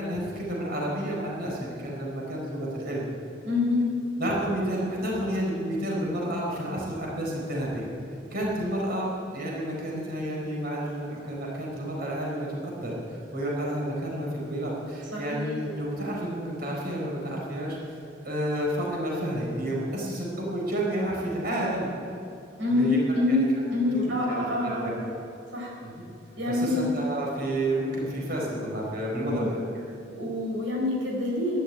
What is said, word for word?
نتكلم العربية مع الناس يعني كان لما كانت لغة العلم. اهم. نعطي مثال ناخذ يعني مثال المرأة في العصر العباسي الذهبي، كانت المرأة يعني مكانتها يعني مع المحكمة، كانت المرأة عالمة تقدّر ويُقال لها مكانها في البلاد، صحيح. يعني لو تعرفي ممكن تعرفيها والّا ما تعرفيهاش. آآ فاطمة الفهري هي مؤسسة أول جامعة في العالم، اللي هي اهم، يعني اهم، كانت اهم. آه، تونس يعني آه، آه، آه. صح. يعني أسستها في يمكن في فاس الظاهر في بالمغرب. ويعني كدليل